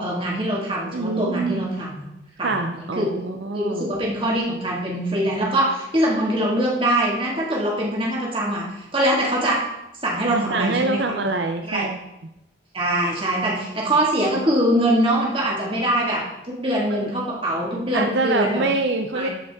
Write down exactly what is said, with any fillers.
เอ่องานที่เราทำเฉพาะตัวงานที่เราทำค่ะค่ะอันนี้อ๋อคือที่รู้สึกว่าเป็นข้อดีของการเป็นฟรีแลนซ์แล้วก็ที่สำคัญคือเราเลือกได้นะถ้าเกิดเราเป็นพนักงานประจำอ่ะก็แล้วแต่เขาจะสั่งให้เราทำอะไรสั่งให้เราใช่ไหมคะทำอะไรใช่ ใช่ใช่แต่แต่ข้อเสียก็คือเงินเนาะมันก็อาจจะไม่ได้แบบทุกเดือนเงินเข้ากระเป๋าทุกเดือนอาจจะทุกเดือนแบบไม่แบบเขาเรียก